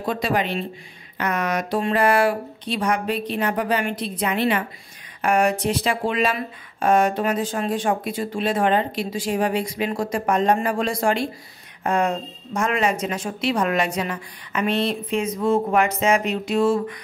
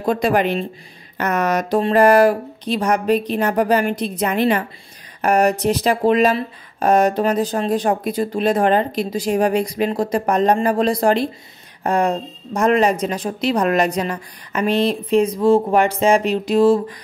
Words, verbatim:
করতে পারিনি। তোমরা কি ভাববে কি না ভাববে আমি ঠিক জানি না। চেষ্টা করলাম তোমাদের সঙ্গে সব কিছু তুলে ধরার, কিন্তু সেইভাবে এক্সপ্লেন করতে পারলাম না বলে সরি। ভালো লাগছে না, সত্যিই ভালো লাগছে না। আমি ফেসবুক, হোয়াটসঅ্যাপ, ইউটিউব